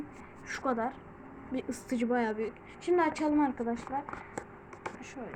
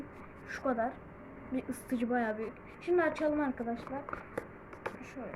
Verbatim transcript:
Şu kadar. Bir ısıtıcı bayağı büyük. Şimdi açalım arkadaşlar. Şöyle.